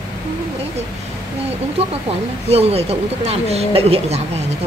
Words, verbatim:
Đấy thì uống thuốc nó khoản, nhiều người ta uống thuốc nam, bệnh viện giá về người ta